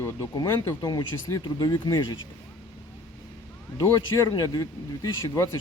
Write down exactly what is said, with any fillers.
документи, в тому числі трудові книжечки. До червня дві тисячі двадцять